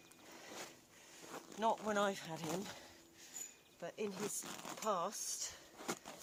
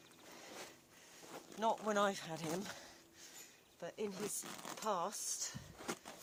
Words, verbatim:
Not when I've had him, but in his past,